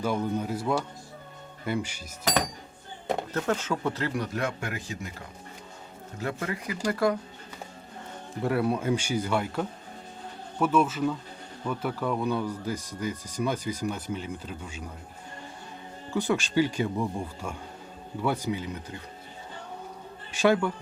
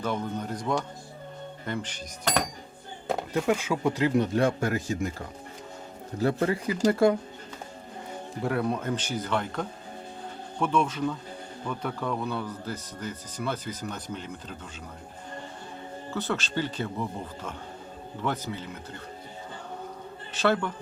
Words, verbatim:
Давлена різьба М шість. Тепер що потрібно для перехідника? Для перехідника беремо М шість гайка подовжена. Отака вона десь здається сімнадцять-вісімнадцять міліметрів довжиною. Кусок шпильки або бовта двадцять міліметрів. Шайба